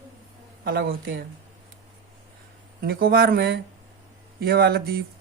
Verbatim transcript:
अलग होते हैं। निकोबार में ये वाला द्वीप